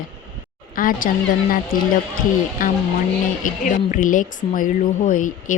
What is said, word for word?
આ ચંદનના તિલકથી આમ મનને એકદમ રિલેક્સ મળ્યું હોય